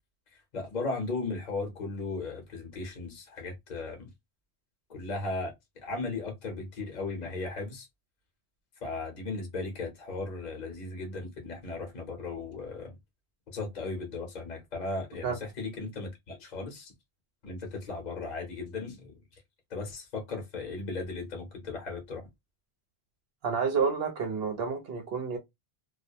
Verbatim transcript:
لا، بره عندهم الحوار كله برزنتيشنز، حاجات آه، كلها عملي اكتر بكتير قوي ما هي حفظ. فدي بالنسبه لي كانت حوار لذيذ جدا في ان احنا رحنا بره، واتبسطت قوي بالدراسه هناك. فانا يعني اه. نصيحتي ليك ان انت ما تقلقش خالص، ان انت تطلع بره عادي جدا. انت بس فكر في ايه البلاد اللي انت ممكن تبقى حابب تروح. انا عايز اقول لك انه ده ممكن يكون